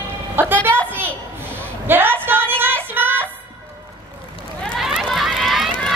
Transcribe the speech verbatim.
お手拍子よろしくお願いします。